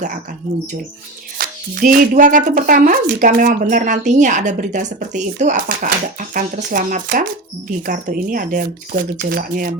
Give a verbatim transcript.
gak akan muncul. Di dua kartu pertama, jika memang benar nantinya ada berita seperti itu, apakah ada akan terselamatkan? Di kartu ini ada dua gejolaknya yang